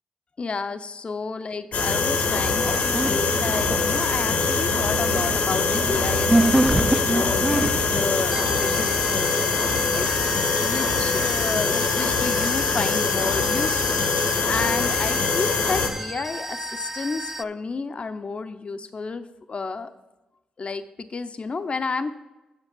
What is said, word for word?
Yeah, so like I was trying to say that you know I actually thought a lot about the A I and ethics, uh, like uh, especially in emergencies, like which uh, like which do you find more useful? And I feel that A I assistants for me are more useful, uh, like because you know when I'm